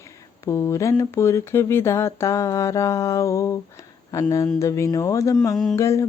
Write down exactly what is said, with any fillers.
पूरन पुरख विधाता राओ, आनंद विनोद मंगल